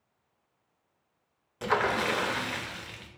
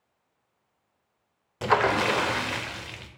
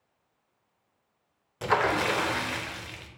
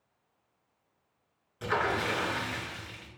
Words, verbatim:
(no speech)